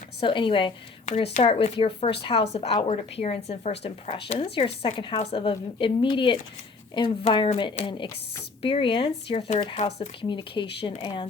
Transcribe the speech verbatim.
So anyway, we're going to start with your first house of outward appearance and first impressions, your second house of immediate environment and experience, your third house of communication and